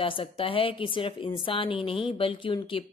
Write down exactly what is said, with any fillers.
जा सकता है कि सिर्फ इंसान ही नहीं बल्कि उनके